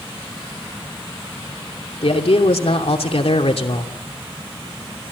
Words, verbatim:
The idea was not altogether original.